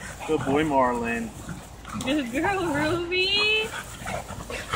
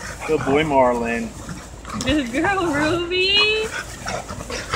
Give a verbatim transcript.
Good boy, Marlin. Good girl, Ruby.